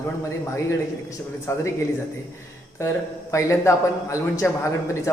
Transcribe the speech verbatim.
मालवणमध्ये मागी गणेश कशा प्रकारे साजरी केली जाते, तर पहिल्यांदा आपण मालवणच्या महागणपतीचा